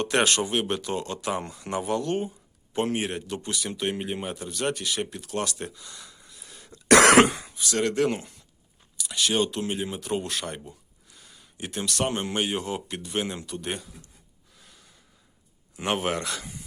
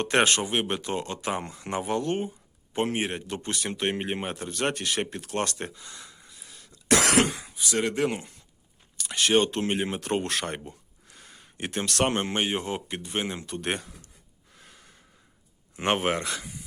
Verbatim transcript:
те, що вибито отам на валу, поміряти, допустимо, той міліметр взяти і ще підкласти всередину ще оту міліметрову шайбу. І тим самим ми його підвинемо туди наверх.